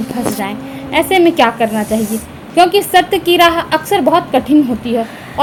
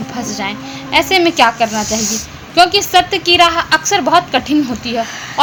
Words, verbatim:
फंस जाएं। ऐसे में क्या करना चाहिए, क्योंकि सत्य की राह अक्सर बहुत कठिन होती है